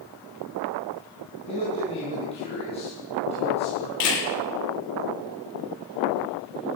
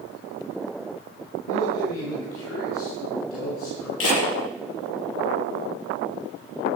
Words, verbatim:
He looked at me with a curious, dull smile.